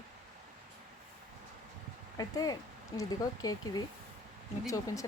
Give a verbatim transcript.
అయితే ఇదిగో కేక్ ఇది మీకు చూపించ